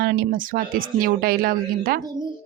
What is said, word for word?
ನಾನು ನಿಮ್ಮ ಸ್ವಾತಿ ನ್ಯೂ ಡೈಲಾಗಿಂದ